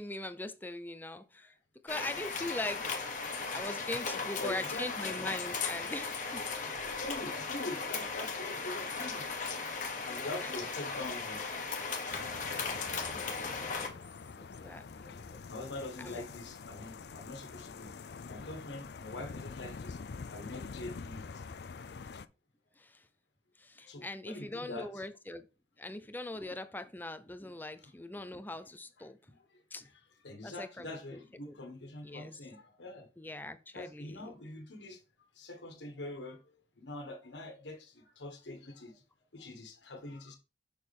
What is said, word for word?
meme. I'm just telling you now because I didn't feel like I was going to go, or I changed my mind. And what's that? My husband doesn't like this. I mean, I'm not supposed to do it. My girlfriend, my wife doesn't like this. I will not jail it. So And when if you you do don't know that, where your and if you don't know what the other partner doesn't like, you will not know how to stop. That's like exactly that's where good communication. communication comes Yes. in. Yeah. Yeah, That's you know, actually. if you do this second stage very well, you know that you now get to the third stage, which is which is the stability